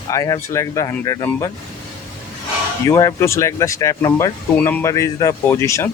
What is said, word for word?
I have select the one hundred number. You have to select the step number. Two number is the position.